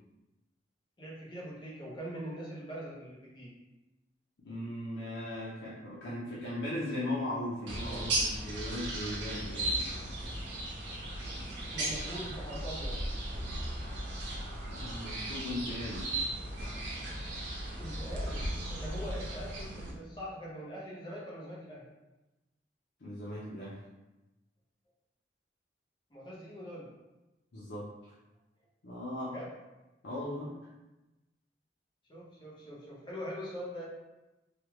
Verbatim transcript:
لعب في الجيل ابو تريكه، وكان من الناس البارزه في ال- في الجيل. مم، آه، كان كان في كان بارز زي ما هو معروف، ان هو واخد رانك جامد يعني. المفروض محمد صلاح. المفروض انتقال. انتقال. كان هو انتقال، الصعب كان من الاهلي للزمالك ولا من الزمالك للاهلي؟ من الزمالك للاهلي. معتز اينو ده ولا إيه؟ بالظبط. اه. بجد. اه والله. شوف شوف شوف شوف، حلو حلو السؤال ده.